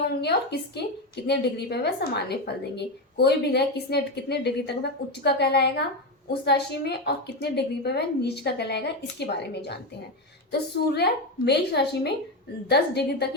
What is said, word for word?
होंगे और किसके कितने डिग्री पे वह सामान्य फल देंगे। कोई भी ग्रह किसने कितने डिग्री तक वह उच्च का कहलाएगा उस राशि में और कितने डिग्री पे वह नीच का कहलाएगा, इसके बारे में जानते हैं। तो सूर्य मेष राशि में दस डिग्री तक